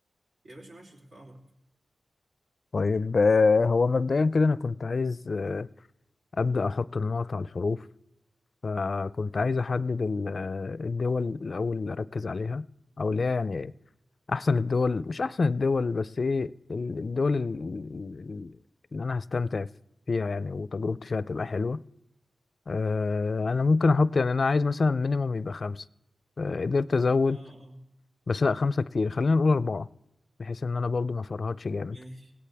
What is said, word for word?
يا باشا ماشي تحت امرك. طيب آه، هو مبدئيا كده انا كنت عايز آه، ابدا احط النقط على الحروف. فكنت عايز احدد ال- آه، الدول الاول اللي اركز عليها، او اللي هي يعني احسن الدول، مش احسن الدول بس ايه ال- الدول ال- ال- اللي انا هستمتع فيها يعني، وتجربتي فيها تبقى حلوه. آه، انا ممكن احط يعني، انا عايز مثلا مينيموم يبقى خمسة. آه، قدرت ازود، اه اه. بس لا خمسة كتير، خلينا نقول أربعة، بحيث إن أنا برضو ما فرهدش جامد. ماشي.